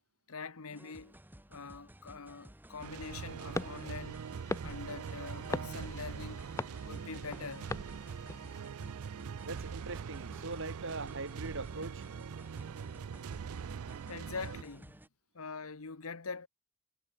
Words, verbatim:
Track may be a co- combination of online and that uh, person learning would be better. That's interesting. So, like a hybrid approach. Exactly. Uh, you get that